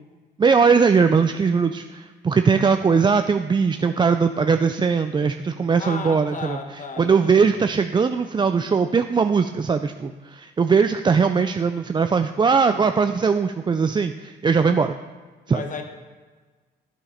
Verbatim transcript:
Meia hora exagero, mas uns quinze minutos. Porque tem aquela coisa, ah, tem o bis, tem o cara agradecendo, aí as pessoas começam ah, a ir embora, tá, entendeu? Tá. Quando eu vejo que tá chegando no final do show, eu perco uma música, sabe? Tipo, eu vejo que tá realmente chegando no final e falo, tipo, ah, agora a próxima vai ser a última, coisa assim, eu já vou embora. Sabe? Mas aí,